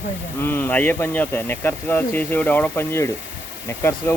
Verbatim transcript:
అయ్యే పని చేస్తాయి. నిక్కర్స్గా చేసేవాడు ఎవడో పని చేయడు. నిక్కర్స్గా